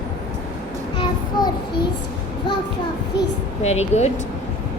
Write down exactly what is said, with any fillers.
F for fish, F for fish. Very good.